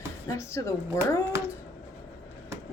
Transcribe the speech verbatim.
Next to the world?